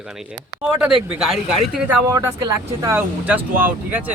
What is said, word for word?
এখানে গিয়ে হাওয়াটা দেখবে, গাড়ি গাড়ি থেকে যা হাওয়াটা আজকে লাগছে তা জাস্ট ওয়াও, ঠিক আছে।